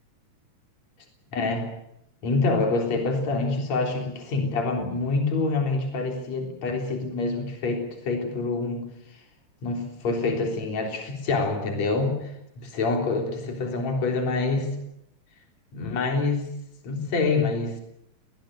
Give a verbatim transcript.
É, então, eu gostei bastante, só acho que, que sim, tava muito realmente parecido, parecido mesmo que feito, feito por um. Não foi feito assim, artificial, entendeu? Precisa, uma, co- precisa fazer uma coisa mais. Mais. Não sei, mais.